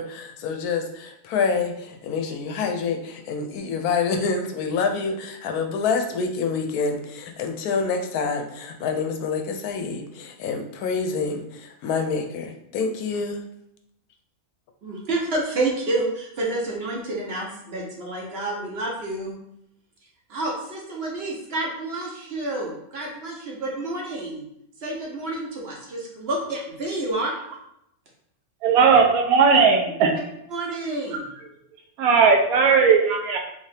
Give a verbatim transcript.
So just pray and make sure you hydrate and eat your vitamins. We love you. Have a blessed week and weekend. Until next time, my name is Malika Saeed, and praising my Maker. Thank you. Thank you for those anointed announcements, Malika. We love you. Oh, Sister Lenise, God bless you. God bless you. Good morning. Say good morning to us. Just look at, there you are. Hello, good morning. Good morning. Hi, sorry.